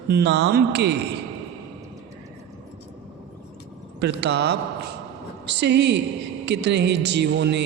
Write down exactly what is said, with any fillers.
नाम के प्रताप से ही कितने ही जीवों ने